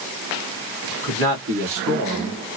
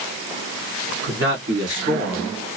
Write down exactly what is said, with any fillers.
could not be a storm.